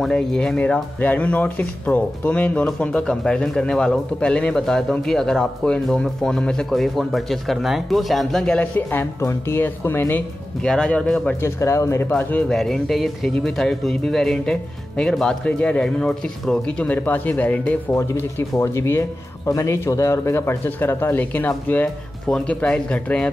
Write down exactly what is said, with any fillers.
Phone है ये है मेरा Redmi Note सिक्स Pro। तो मैं इन दोनों फ़ोन का कंपैरिजन करने वाला हूँ। तो पहले मैं बता देता हूँ कि अगर आपको इन दोनों फ़ोनों में से कोई भी फ़ोन परचेस करना है तो Samsung Galaxy एम ट्वेंटी है, इसको मैंने ग्यारह हज़ार रुपये का परचेस करा है और मेरे पास जो वेरिएंट है ये three G B thirty two G B variant है। मैं अगर बात करी जाए Redmi Note सिक्स Pro की, जो मेरे पास ये वेरियंट है four G B sixty four G B है और मैंने ये चौदह हज़ार रुपये का परचेस करा था। लेकिन अब जो है फ़ोन के प्राइस घट रहे हैं